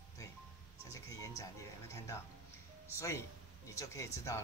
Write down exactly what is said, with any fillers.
对，这就可以延展力了，有没有看到？所以你就可以知道了。